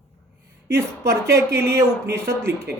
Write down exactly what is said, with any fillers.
इस परिचय के लिए उपनिषद लिखे गए।